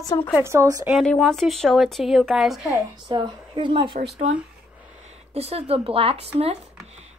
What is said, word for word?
Some crystals, and he wants to show it to you guys. Okay, so here's my first one. This is the blacksmith.